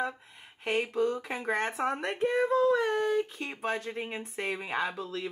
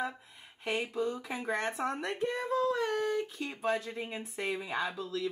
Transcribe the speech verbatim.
Hey boo, congrats on the giveaway. Keep budgeting and saving. I believe